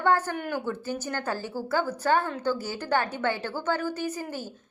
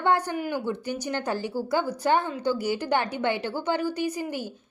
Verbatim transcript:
వాసనను గుర్తించిన తల్లి కుక్క ఉత్సాహంతో గేటు దాటి బయటకు పరుగు తీసింది.